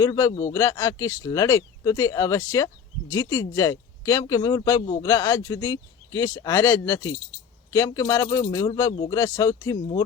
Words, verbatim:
મેહુલભાઈ બોગરા આ કેસ લડે તો તે અવશ્ય જીતી જ જાય, કેમ કે મેહુલભાઈ બોગરા આજ સુધી કેસ હાર્યા જ નથી. કેમ કે મારા ભાઈ મેહુલભાઈ બોગરા સૌથી મોટા